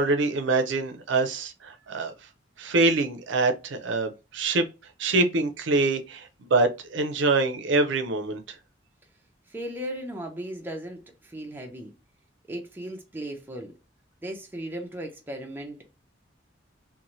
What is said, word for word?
already imagine us uh, failing at uh, ship, shaping clay, but enjoying every moment. Failure in hobbies doesn't feel heavy, it feels playful. There's freedom to experiment,